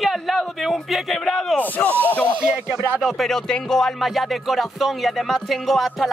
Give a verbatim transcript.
Y al lado de un pie quebrado. ¡No! De un pie quebrado, pero tengo alma ya de corazón y además tengo hasta la